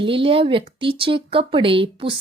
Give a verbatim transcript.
लिहिलेल्या व्यक्तीचे कपडे पुस